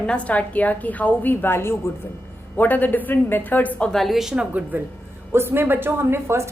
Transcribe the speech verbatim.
पढ़ना स्टार्ट किया कि how we value goodwill, what are the different methods of valuation of goodwill. उसमें बच्चों हमने फर्स्ट